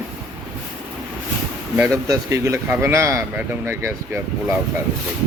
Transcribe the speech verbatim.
Madam তো আজকে এগুলো খাবে না, ম্যাডাম নাকি আজকে পোলাও খাবে।